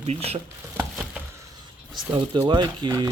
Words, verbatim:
більше. Ставте лайки.